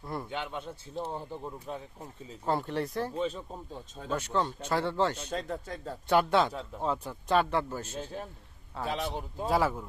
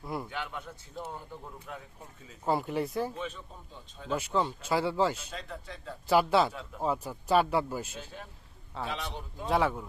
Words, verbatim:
যার বাসা ছিল হয়তো গরুটা কম খিলাইছে কম খিলাইছে বয়সও কম তো ছয় বয়স কম ছয় দাঁত বয়স চার দাঁত চার দাঁত চার দাঁত ও আচ্ছা চার দাঁত বয়স জ্বালা গরু জ্বালা গরু